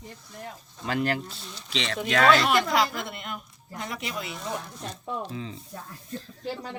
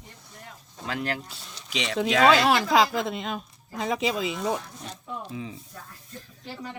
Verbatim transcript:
มันยังแกบยายอ่อนครับแล้วตัวนี้เอาให้เราเก็บเอาเองโลดอืม